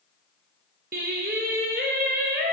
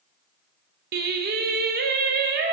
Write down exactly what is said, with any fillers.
(no speech)